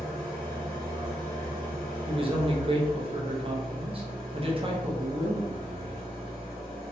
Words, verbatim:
He was only grateful for her compliments, and a trifle bewildered.